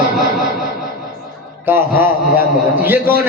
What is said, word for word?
का हाँ राम भगवान। ये कौन